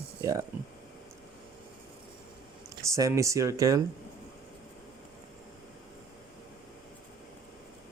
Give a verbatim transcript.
Yan. Semicircle.